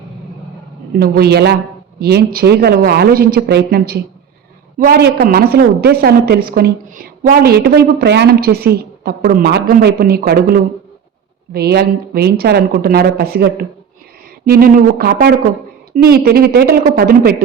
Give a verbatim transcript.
నువ్వు ఎలా ఏం చేయగలవో ఆలోచించే ప్రయత్నం చేయి. వారి యొక్క మనసులో ఉద్దేశాలను తెలుసుకొని వాళ్ళు ఎటువైపు ప్రయాణం చేసి తప్పుడు మార్గం వైపు నీకు అడుగులు వేయ వేయించాలనుకుంటున్నారో పసిగట్టు. నిన్ను నువ్వు కాపాడుకో. నీ తెలివితేటలకు పదును పెట్టు.